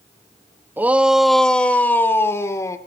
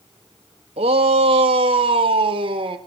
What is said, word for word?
Oh!